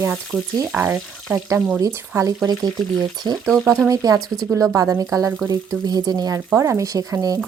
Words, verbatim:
পেঁয়াজ কুচি আর কয়েকটা মরিচ ফালি করে কেটে দিয়েছি। তো প্রথমে পেঁয়াজ কুচিগুলো বাদামি কালার করে একটু ভেজে নেওয়ার পর আমি সেখানে